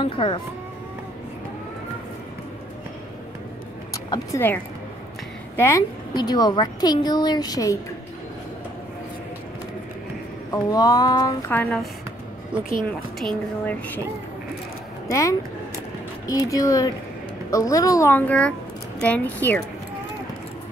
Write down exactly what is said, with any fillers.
curve. Up to there. Then we do a rectangular shape. A long kind of looking rectangular shape. Then you do it a little longer than here.